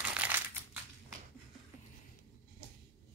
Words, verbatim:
(no speech)